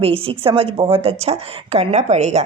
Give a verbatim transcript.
Basic समझ बहुत अच्छा करना पड़ेगा।